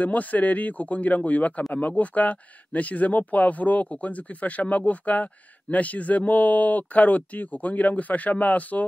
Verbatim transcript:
Nashyizemo seleri kuko ngira ngo yubaka amagufwa, nashyizemo poivro kuko nzi ko ifasha amagufwa, nashyizemo karoti kuko ngira ngo ifasha amaso.